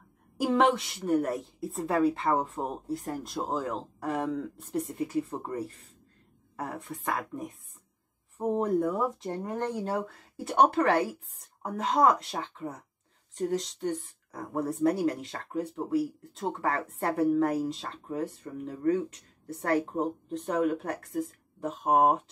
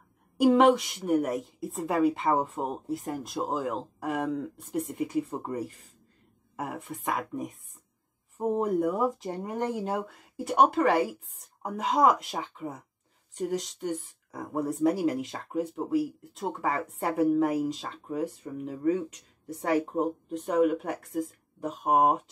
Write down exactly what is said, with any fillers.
Emotionally, it's a very powerful essential oil, um, specifically for grief, uh, for sadness, for love generally. You know, it operates on the heart chakra. So there's, there's uh, well, there's many, many chakras, but we talk about seven main chakras, from the root, the sacral, the solar plexus, the heart,